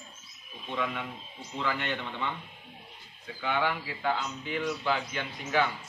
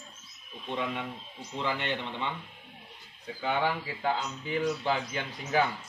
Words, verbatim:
ukuran ukurannya ya teman-teman. Sekarang kita ambil bagian pinggang.